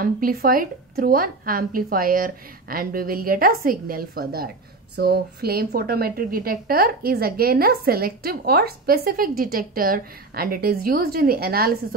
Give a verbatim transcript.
amplified through an amplifier and we will get a signal for that. So flame photometric detector is again a selective or specific detector and it is used in the analysis